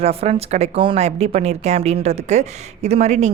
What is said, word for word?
Reference கிடைக்கும் நான் எப்படி பண்ணியிருக்கேன் அப்படின்றதுக்கு. இது மாதிரி நீங்கள்